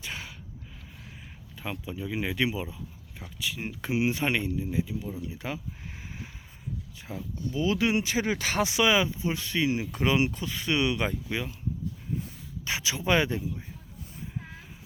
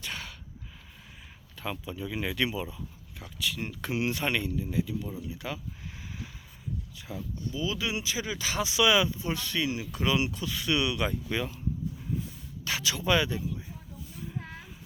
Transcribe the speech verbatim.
자, 다음번 여기는 에딘버러, 진 금산에 있는 에딘버러입니다. 자, 모든 채를 다 써야 볼 수 있는 그런 코스가 있고요. 다 쳐봐야 되는 거예요.